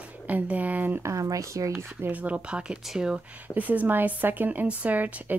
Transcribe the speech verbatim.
And then um, right here, you, there's a little pocket too. This is my second insert. It